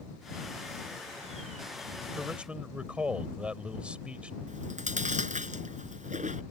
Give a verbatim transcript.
So Richmond recalled that little speech.